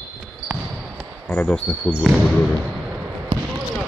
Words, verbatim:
Radosny futbol obydwoje.